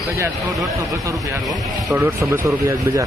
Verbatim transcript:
બજાર સો દોઢસો બસો રૂપિયા સો દોઢસો બસો રૂપિયા બજાર